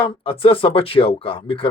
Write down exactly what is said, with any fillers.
а це собачелка.